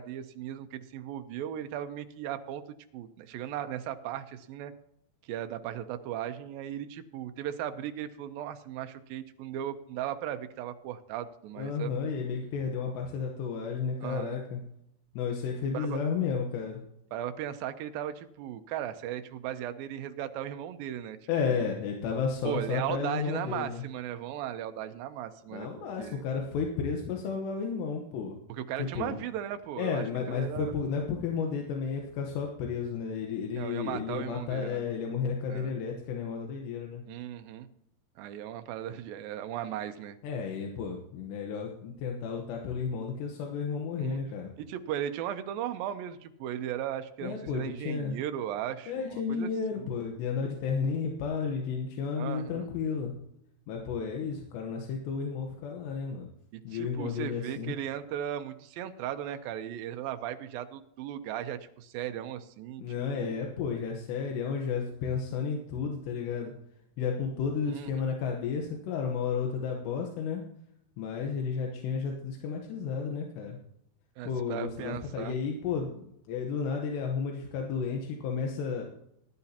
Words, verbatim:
dele, assim mesmo, que ele se envolveu, ele tava meio que a ponto, tipo, chegando na- nessa parte, assim, né? Que é da parte da tatuagem, aí ele, tipo, teve essa briga, ele falou, nossa, me machuquei, tipo, não deu, não dava pra ver que tava cortado e tudo mais, sabe? Aham, e aí meio que perdeu uma parte da tatuagem, né? Aham. Caraca. Não, isso aí foi Para pra, bizarro mesmo, cara. para pra pensar que ele tava, tipo, cara, a série é, tipo, baseada nele resgatar o irmão dele, né? Tipo, É, ele tava só, pô, só atrás do lealdade irmão na dele, né? máxima, né? Vamos lá, lealdade na máxima, né? Não, máximo, o Porque, cara foi preso pra salvar o irmão, pô. porque o cara tinha uma Tipo, vida, né, pô? Eu é, acho que o mas, cara mas foi era. por- não é porque o irmão dele também ia ficar só preso, né? Ele, ele, Não, ia ele matar o ia irmão matar, dele, né? é, ele ia morrer na cadeira É. elétrica, né? Uma doideira, né? Uhum. Aí é uma parada de. É um a mais, né? É, e, pô, melhor tentar lutar pelo irmão do que só ver o irmão morrer, Uhum. né, cara? E, tipo, ele tinha uma vida normal mesmo. Tipo, ele era, acho que era, não É, sei pô, se era ele tinha. engenheiro, eu acho, É, uma tinha coisa dinheiro, assim. pô. Ele andava de terninho, pá, ele tinha uma vida Aham. tranquila. Mas, pô, é isso, o cara não aceitou o irmão ficar lá, né, mano? E, Viu o tipo, irmão você dele vê que ele assim. entra muito centrado, né, cara? E entra na vibe já do, do lugar, já, tipo, serião, assim, Não, tipo. é, pô, já sério, já pensando em tudo, tá ligado? Já com todo o esquema na Uhum. cabeça, claro, uma hora ou outra da bosta, né? Mas ele já tinha já tudo esquematizado, né, cara? É, se Pô, para você vai ficar. E pensar. aí, pô, e aí do nada ele arruma de ficar doente e começa.